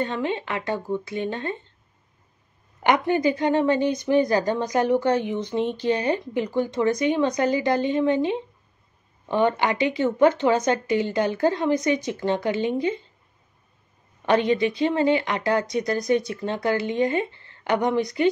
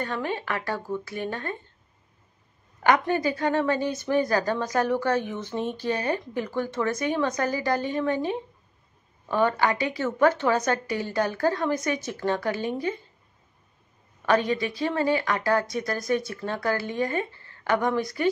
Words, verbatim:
हमें आटा गूंथ लेना है। आपने देखा ना, मैंने इसमें ज़्यादा मसालों का यूज़ नहीं किया है, बिल्कुल थोड़े से ही मसाले डाले हैं मैंने। और आटे के ऊपर थोड़ा सा तेल डालकर हम इसे चिकना कर लेंगे। और ये देखिए मैंने आटा अच्छी तरह से चिकना कर लिया है। अब हम इसकी